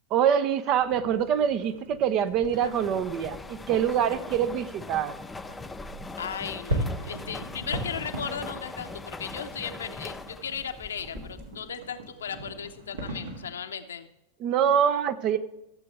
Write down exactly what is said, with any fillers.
Hola Lisa, me acuerdo que me dijiste que querías venir a Colombia. ¿Y qué lugares quieres visitar? Ay, este, primero quiero recordar dónde estás tú, porque yo estoy en Pereira. Yo quiero ir a Pereira, pero ¿dónde estás tú para poderte visitar también? O sea, normalmente. No, estoy.